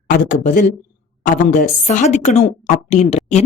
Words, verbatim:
அதுக்கு பதில் அவங்க சாதிக்கணும் அப்படின்ற